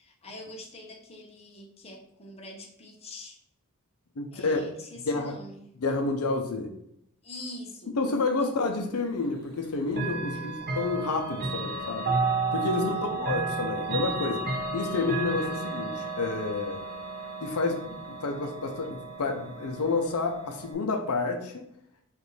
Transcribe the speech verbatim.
Aí eu gostei daquele que é com Brad Pitt. É, É, esqueci o Guerra, nome. Guerra Mundial Z. Isso. Então você vai gostar de Extermínio, porque Extermínio, os filmes são rápidos também, sabe? Porque eles não estão mortos também, mesma coisa. E Extermínio, o negócio é o seguinte, é, e faz, faz bastante, eles vão lançar a segunda parte,